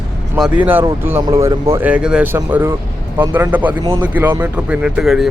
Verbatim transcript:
Medina റൂട്ടിൽ നമ്മൾ വരുമ്പോൾ ഏകദേശം ഒരു പന്ത്രണ്ട് പതിമൂന്ന് കിലോമീറ്റർ പിന്നിട്ട് കഴിയും